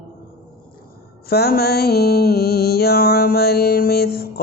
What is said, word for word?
فمن يعمل مثقال